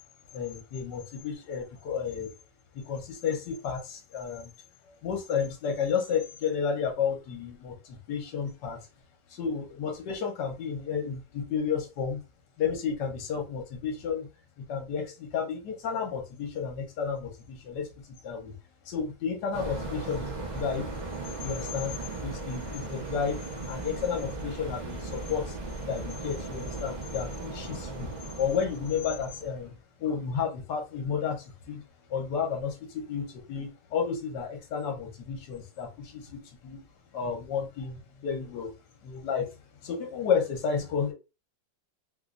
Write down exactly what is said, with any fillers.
um, the motivation, uh, the, co- uh, the consistency part. And most times, like I just said, generally about the motivation part. So motivation can be in, in the various form. Let me say it can be self motivation. It can be ex- it can be internal motivation and external motivation. Let's put it that way. So the internal motivation is the drive. You understand? Is the is the drive, and external motivation are the support that you get. You understand? That pushes you, or when you remember that um, oh, you have a fa- a mother to feed, or you have an hospital bill to pay. All those things are external motivations that pushes you to do uh, one thing very well in life. So people who exercise cause